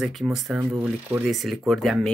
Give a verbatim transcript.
Aqui mostrando o licor desse licor de amêndoa.